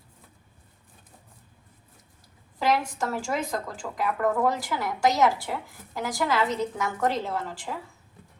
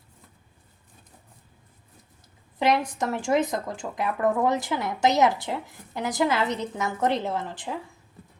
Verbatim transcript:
Friends, તમે જોઈ શકો છો કે આપણો રોલ છે ને તૈયાર છે. એને છે ને આવી રીતના આમ કરી લેવાનો છે.